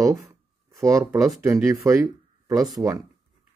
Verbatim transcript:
of four plus twenty-five plus one.